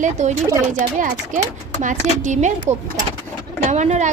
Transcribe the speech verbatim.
তৈরি হয়ে যাবে আজকে মাছের ডিমের কোপ্তা। নামানোর